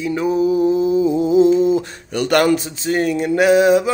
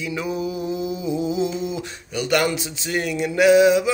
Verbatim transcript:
You know, he'll dance and sing and never